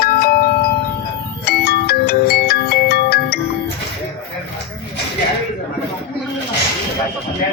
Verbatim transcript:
(no speech)